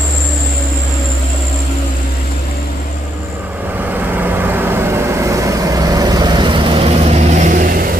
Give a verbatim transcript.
(no speech)